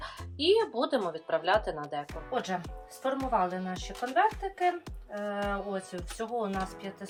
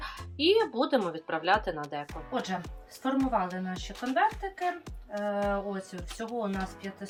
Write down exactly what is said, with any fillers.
І будемо відправляти на деко. Отже, сформували наші конвертики. Ось всього у нас п'ятисот